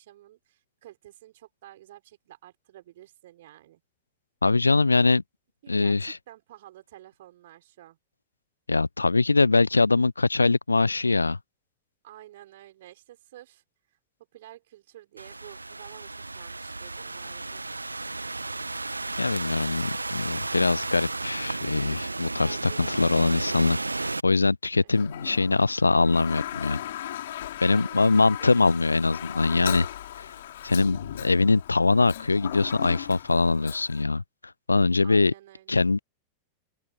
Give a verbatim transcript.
yaşamın kalitesini çok daha güzel bir şekilde arttırabilirsin yani. Abi canım yani Ki e, gerçekten pahalı telefonlar şu an. ya tabii ki de belki adamın kaç aylık maaşı ya. Aynen öyle. İşte sırf popüler kültür diye bu, bu bana da çok yanlış geliyor maalesef. Ya bilmiyorum, biraz garip e, bu tarz takıntılar olan insanlar. O yüzden tüketim şeyini asla anlamıyorum ya. Benim mantığım almıyor en azından. Yani senin evinin tavana akıyor, gidiyorsun iPhone falan alıyorsun ya. Falan önce bir Aynen öyle. kendi